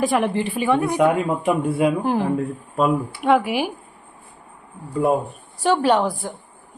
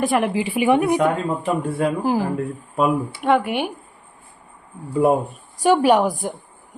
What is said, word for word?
చాలా బ్యూటిఫుల్ గా ఉంది. సారీ మొత్తం డిజైన్ అండ్ ఇది పళ్ళు. Okay blouse. So blouse